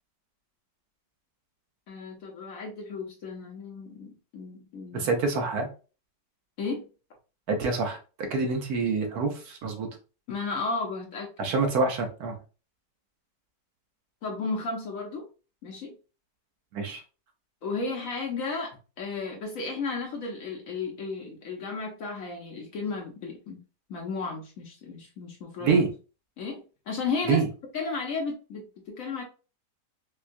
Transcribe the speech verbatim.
آه طب أعد الحروف، استنى. م- م- م- بس عدتيها صح ها؟ إيه؟ عدتيها صح، تأكدي إن أنت الحروف مظبوطة ما أنا أه بتأكد. عشان ما تسوحش أنا. أه. طب هم خمسة برضو، ماشي. ماشي. وهي حاجة، آه بس احنا هناخد ال ال ال ال- الجمع بتاعها، يعني الكلمة بالمجموعة، مش مش مش مش مفردة. ليه؟ ايه؟ عشان هي ناس ليه؟ بتتكلم عليها، بت بت بتتكلم عليها.